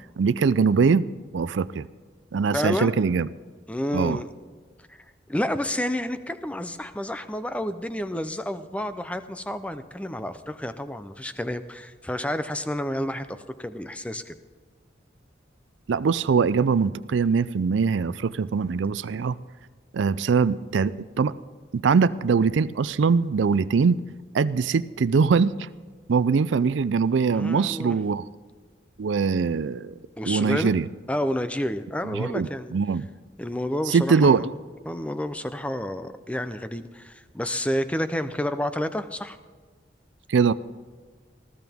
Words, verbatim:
امريكا الجنوبيه وافريقيا. انا سالت لك فعلا. الاجابه. اه. امم لا بس يعني هنتكلم على الزحمة زحمة بقى والدنيا ملزقة في بعض وحياتنا صعبة، هنتكلم على أفريقيا طبعا مفيش كلام. فمش عارف، حاسس إن أنا ميال ناحية أفريقيا بالإحساس كده. لا بص، هو اجابه منطقيه مية في المية، هي افريقيا طبعا اجابه صحيحه. آه، بسبب تع- طبعا انت عندك دولتين اصلا، دولتين قد ست دول موجودين في امريكا الجنوبيه، مصر مم. و... و... والسودان. ونيجيريا. اه ونيجيريا، انا بقول لك نيجيريا يعني آه. الموضوع ست دول. بصراحة الموضوع بصراحة يعني غريب. بس كده كام كده، أربعة ثلاثة صح؟ كده